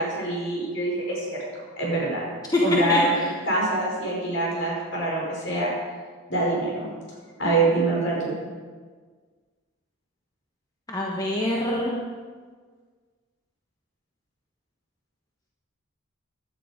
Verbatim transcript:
salí y yo dije: "Es cierto, es verdad, comprar casas y alquilarlas para lo que sea, da dinero". A ver, dime otra tú. A ver,